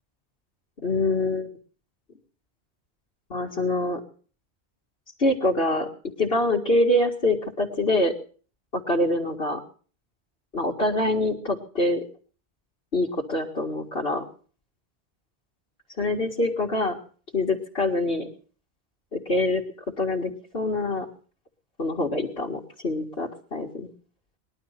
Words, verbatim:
うーん。まあ、その、シティコが一番受け入れやすい形で別れるのが、まあ、お互いにとっていいことやと思うから、それでシーコが傷つかずに受け入れることができそうなら、その方がいいと思う。真実は伝えずに。